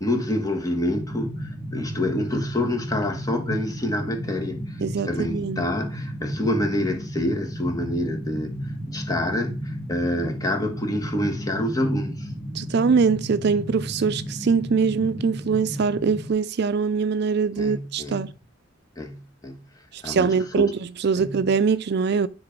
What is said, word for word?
no desenvolvimento, isto é, um professor não está lá só para ensinar a matéria, também está a sua maneira de ser, a sua maneira de, de estar, uh, acaba por influenciar os alunos. Totalmente, eu tenho professores que sinto mesmo que influenciar, influenciaram a minha maneira de, é, de estar. É, é, é. Especialmente, pronto, as pessoas académicas, não é?